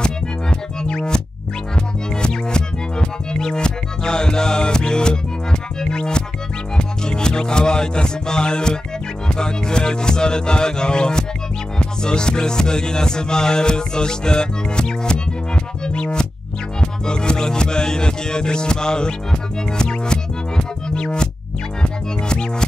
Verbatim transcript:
I love you 君の乾いたスマイルパッケージされた笑顔そして素敵なスマイルそして僕の悲鳴で消えてしまう